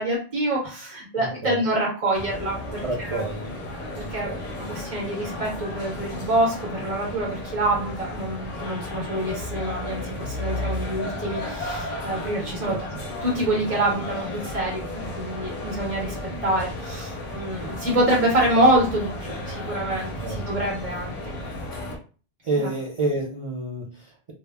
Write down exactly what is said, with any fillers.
attivo, la Okay. tendo a raccoglierla perché Raccogli. perché è una questione di rispetto per per il bosco, per la natura, per chi l'abita, non non sono solo gli esseri umani, anzi forse noi siamo gli ultimi, ehm, perché ci sono tutti quelli che l'abitano sul serio, quindi bisogna rispettare. Mhmm, si potrebbe fare molto di più sicuramente, si Okay. dovrebbe anche. E e, mhmm, e